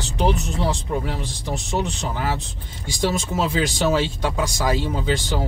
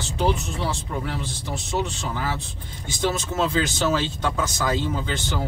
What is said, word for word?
todos os nossos problemas estão solucionados. Estamos com uma versão aí que está para sair, uma versão